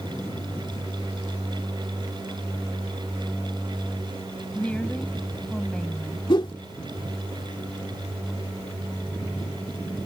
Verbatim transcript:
Nearly or mainly.